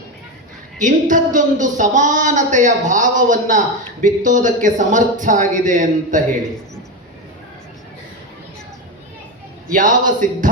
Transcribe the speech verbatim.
ಇಂಥದ್ದೊಂದು ಸಮಾನತೆಯ ಭಾವವನ್ನು ಬಿತ್ತೋದಕ್ಕೆ ಸಮರ್ಥ ಆಗಿದೆ ಅಂತ ಹೇಳಿ ಯಾವ ಸಿದ್ಧ